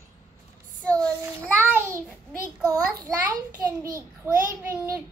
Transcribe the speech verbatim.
So life, because life can be great when you